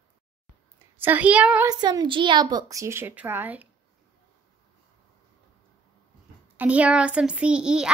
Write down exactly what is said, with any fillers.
So here are some G L books you should try. And here are some C E L.